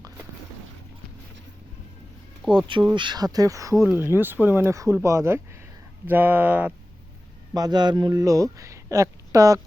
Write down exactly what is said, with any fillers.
কচুর সাথে ফুল, হিউজ পরিমাণে ফুল পাওয়া যায়, যা বাজার মূল্য একটা